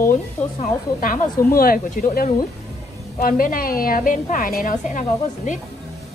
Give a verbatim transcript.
bốn, số sáu, số tám và số mười của chế độ leo núi. Còn bên này bên phải này nó sẽ là có cột slip.